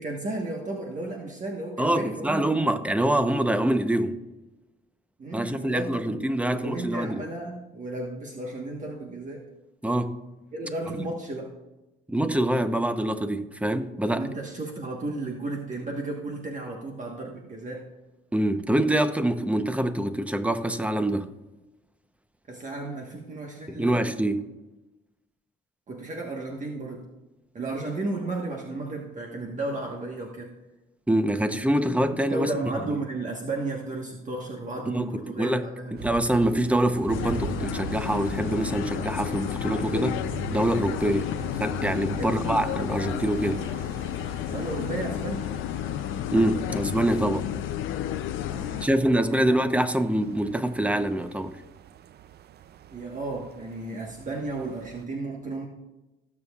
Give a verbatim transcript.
كان سهل يعتبر، اللي هو لا مش سهل، اللي هو كان اه كان فيري سهل، فن. هم يعني هو هم ضيعوه من ايديهم. انا شايف ان لعيبه امم الارجنتين ضيعت الماتش ده ومين بدري. عملها ولبس الارجنتين ضربة جزاء؟ اه. ايه اللي غير في الماتش بقى؟ الماتش اتغير بقى بعد اللقطه دي، فاهم، ان بدأ. انت شفت على طول الجول الت- امبابي جاب جول تاني على طول بعد ضربة جزاء. امم طب انت ايه اكتر مك- منتخب انت كنت بتشجعه في كاس العالم ده؟ كاس العالم ألفين واتنين وعشرين اللي فات اتنين وعشرين. كنت بشجع الارجنتين برضه. الارجنتين والمغرب عشان المغرب كانت دولة عربية وكده. امم ما كانش في منتخبات تانية دولة مثلا؟ لما عدوا من الاسبانيا في دور ال ستاشر وعدوا من اه كنت بقول البرتغال لك، بعدها. انت مثلا ما فيش دوله في اوروبا انت كنت بتشجعها او بتحب مثلا تشجعها في البطولات وكده؟ دوله اوروبيه، خد- يعني بره بقى عن الارجنتين وكده. دولة أوروبية اسبانيا. امم اسبانيا طبعا. شايف ان اسبانيا دلوقتي احسن منتخب في العالم يعتبر. هي اه يعني اسبانيا والارجنتين ممكن هم